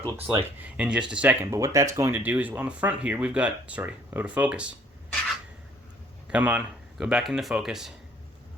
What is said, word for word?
looks like in just a second. But what that's going to do is on the front here we've got, sorry, go to focus. Come on, go back into focus.